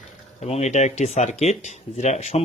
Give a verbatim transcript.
এবং এটা একটি সার্কিট যেটা